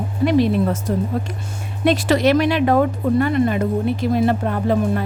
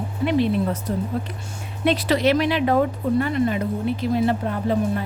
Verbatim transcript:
అనే మీనింగ్ వస్తుంది. Okay, next ఏమైనా డౌట్ ఉన్నా నన్ను అడుగు, నీకు ఏమైనా ప్రాబ్లం ఉన్నా